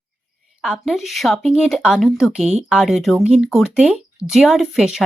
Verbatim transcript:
আপনার শপিং এর আনন্দকে আরো রঙিন করতে জে আর ফ্যাশন